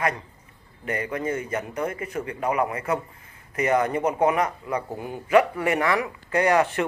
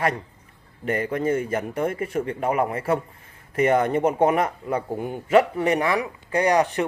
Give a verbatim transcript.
hành để coi như dẫn tới cái sự việc đau lòng hay không. Thì uh, như bọn con á, là cũng rất lên án cái uh, sự